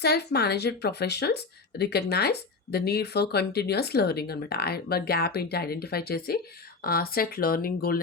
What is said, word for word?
Self managed professionals recognise the need for continuous learning అనమాట. Gap ఏంటి identify చేసి set learning goal